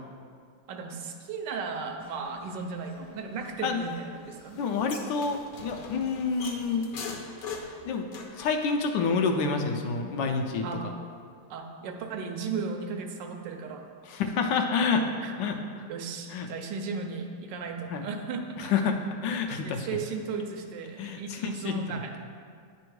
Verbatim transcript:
あ、でも好きならまあ依存じゃないの。なんかなくてもいいんですか？でも割といやうーんでも最近ちょっと飲む量増えましたね、その毎日とか。あ、あやっぱりジムをにかげつサボってるからよし、じゃあ一緒にジムに行かないと精神統一して一日をダメ